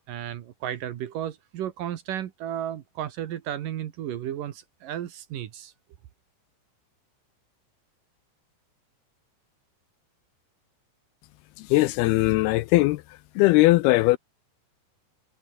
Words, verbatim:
and quieter because you're constant uh, constantly turning into everyone's else needs. Yes, and I think the real driver